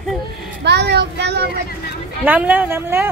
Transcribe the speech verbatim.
Nằm leo, nằm leo.